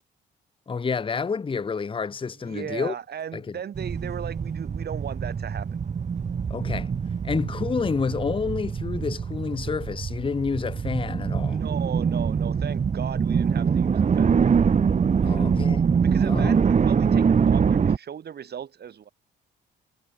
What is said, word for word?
Oh yeah, that would be a really hard system to deal Yeah, with. I and could, then they they were like, we do we don't want that to happen. okay. And cooling was only through this cooling surface. You didn't use a fan at all. No, no, no. Thank God we didn't have to use a fan Oh, okay. because a fan Um, would probably take longer to show the results as well.